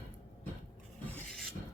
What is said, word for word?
(no speech)